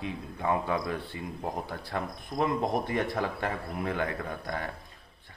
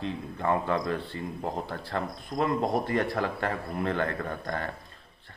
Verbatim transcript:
गांव का सीन बहुत अच्छा, सुबह में बहुत ही अच्छा लगता है, घूमने लायक रहता है।